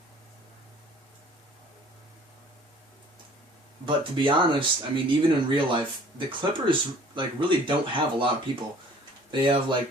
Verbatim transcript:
But to be honest, I mean, even in real life, the Clippers like really don't have a lot of people. They have like